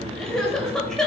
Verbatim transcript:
(no speech)